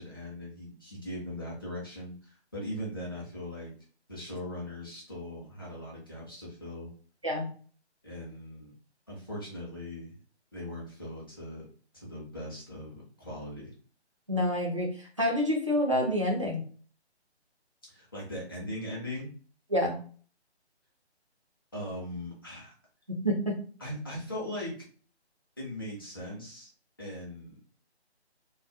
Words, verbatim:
and then he he gave them that direction. But even then, I feel like the showrunners still had a lot of gaps to fill, and unfortunately, they weren't filled to to the best of quality. No, I agree. How did you feel about the ending? Like the ending ending, Yeah. um, I I felt like it made sense, and